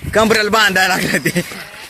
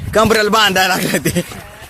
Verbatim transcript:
कमरेला बांधायला लागलं ते.